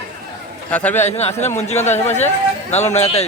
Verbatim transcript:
হ্যাঁ স্যার আসবেন, আসেন মুন্সিগঞ্জ আশেপাশে নালমডাঙ্গাতে।